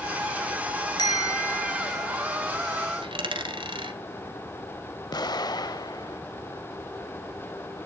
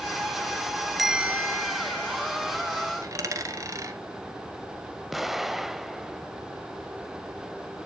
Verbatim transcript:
(no speech)